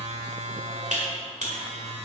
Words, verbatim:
(no speech)